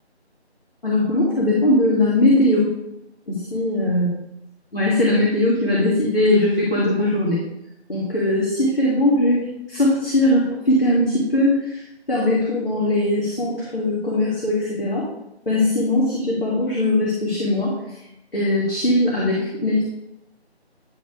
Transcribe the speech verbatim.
Alors vraiment, ça dépend de la météo. Ici, heu, ouais, c'est la météo qui va décider je fais quoi de ma journée. Donc heu, s'il fait beau, je vais sortir, profiter un petit peu, faire des tours dans les centres, heu, commerciaux et cetera. Bah, sinon, s'il fait pas beau, je reste chez moi et chill avec Net